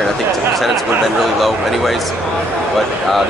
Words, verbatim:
And I think attendance would have been really low anyways, but uh,